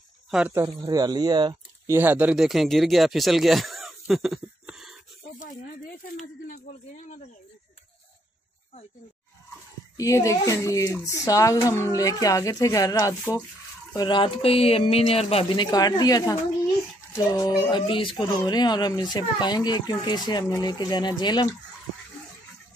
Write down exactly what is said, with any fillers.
हर तरफ हरियाली है। ये हैदर देखें गिर गया, फिसल गया। ये देखें जी, साग हम लेके आ गए थे घर रात को, और रात को ही अम्मी ने और भाभी ने काट दिया था। तो अभी इसको धो रहे हैं और हम इसे पकाएंगे, क्योंकि इसे हमने लेके जाना है जेलम।